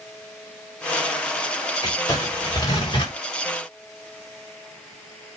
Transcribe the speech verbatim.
(no speech)